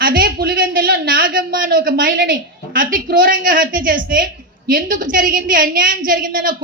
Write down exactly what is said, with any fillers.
అదే పులివెందుల్లో నాగమ్మ అని ఒక మహిళని అతి క్రూరంగా హత్య చేస్తే ఎందుకు జరిగింది, అన్యాయం జరిగిందన్న